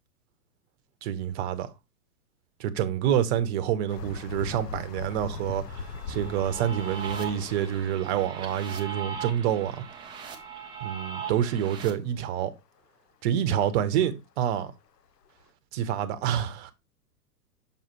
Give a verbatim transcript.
就引发的，就整个《三体》后面的故事，就是上百年的和这个三体文明的一些就是来往啊，一些这种争斗啊，嗯，都是由这一条这一条短信啊激发的。